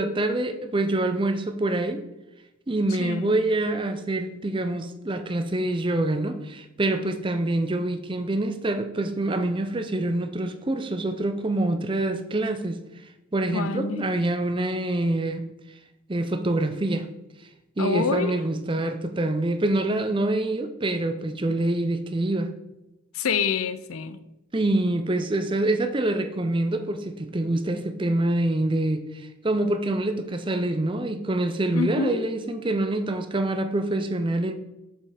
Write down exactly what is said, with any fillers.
La tarde, pues yo almuerzo por ahí y me Sí. voy a hacer, digamos, la clase de yoga, ¿no? Pero pues también yo vi que en bienestar, pues a mí me ofrecieron otros cursos, otro como otras clases. Por ejemplo, Vale. había una eh, eh, fotografía y esa me Uy. gusta harto también. Pues no la no he ido, pero pues yo leí de que iba. Sí, sí. Y pues esa, esa te la recomiendo por si a ti te gusta este tema de, de como porque a uno le toca salir, ¿no? Y con el celular ahí le Ujú. dicen que no necesitamos cámara profesional.